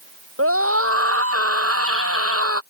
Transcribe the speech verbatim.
Ah!